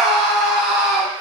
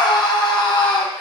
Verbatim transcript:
(no speech)